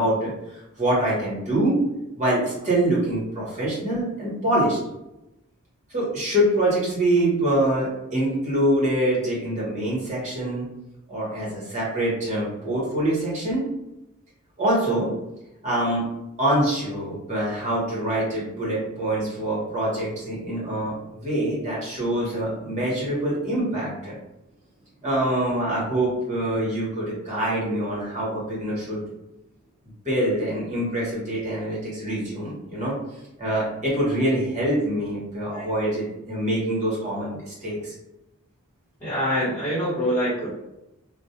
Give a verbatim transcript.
about what I can do while still looking professional and polished. So, should projects be uh, included in the main section or as a separate uh, portfolio section? Also, I'm unsure uh, how to write uh, bullet points for projects in in a way that shows a measurable impact. Uh, I hope uh, you could guide me on how a beginner should build an impressive data analytics resume. You know, uh, it would really help me uh, avoid it, uh, making those common mistakes. Yeah, and uh, you know, bro, like